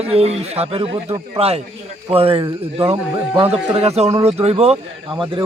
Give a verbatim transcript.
এই সাপের উপদ্রব প্রায় বন দপ্তরের কাছে অনুরোধ রইব আমাদের